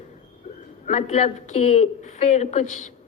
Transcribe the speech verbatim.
मतलब कि फिर कुछ